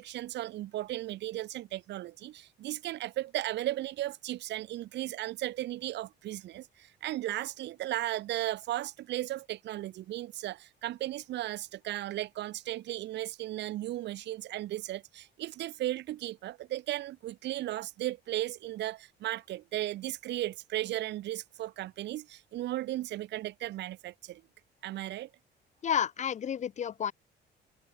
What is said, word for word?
restrictions on important materials and technology. This can affect the availability of chips and increase uncertainty of business. And lastly, the la- the fast pace of technology means uh, companies must uh, like constantly invest in uh, new machines and research. If they fail to keep up, they can quickly lose their place in the market. They, this creates pressure and risk for companies involved in semiconductor manufacturing. Am I right? Yeah, I agree with your point.